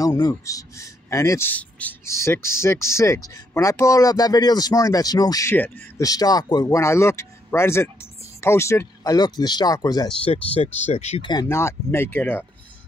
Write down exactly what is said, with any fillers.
no news. And it's six six six. When I pulled up that video this morning, that's no shit. The stock was, when I looked, right as it posted, I looked and the stock was at six six six. You cannot make it up.